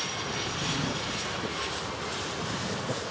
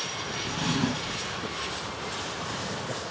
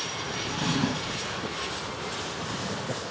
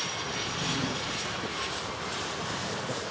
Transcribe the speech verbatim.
(no speech)